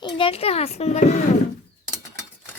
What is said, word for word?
এটা একটা হাসপাতাল বানানো